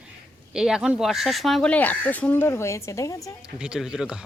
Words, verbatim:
এই এখন বর্ষার সময় বলে এত সুন্দর হয়েছে, দেখেছে ভিতর ভিতরে ঘাস।